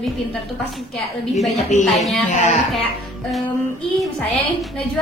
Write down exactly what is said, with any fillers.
lebih pintar tuh pasti kayak lebih banyak ditanya, ya. Kayak um, ih saya nih Najwa